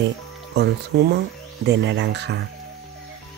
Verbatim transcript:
de consumo de naranja.